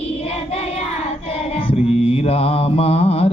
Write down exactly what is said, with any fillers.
Srirama